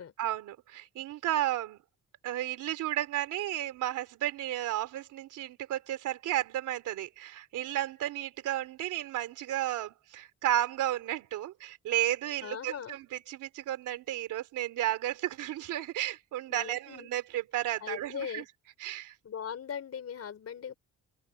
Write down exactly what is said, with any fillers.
అవును. ఇంకా ఆహ్, ఇల్లు చూడంగానే మా హస్బెండ్ ఆఫీస్ నుంచి ఇంటికొచ్చేసరికి అర్థమైతది. ఇల్లంతా నీట్‌గా ఉంటే నేను మంచిగా కామ్‌గా ఉన్నట్టు. లేదు ఇల్లు ఆహా! కొంచెం పిచ్చి పిచ్చిగా ఉందంటే ఈరోజు నేను జాగ్రత్తగా ఉండాలి అని హుహు. ముందే ప్రిపేర్ అయితే అవుతాడనమాట. బావుందండి మీ హస్బెండ్‌కి